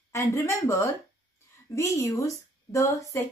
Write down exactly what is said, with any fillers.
And remember, we use the second